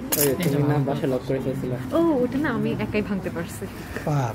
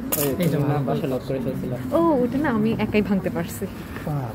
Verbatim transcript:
ও ওটা না আমি একাই ভাঙতে পারছি।